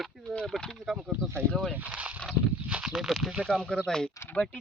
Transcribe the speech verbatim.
बट्टीचं काम करतो साहेब. जवळ आहे. बट्टीचं काम करत आहे. बट्टी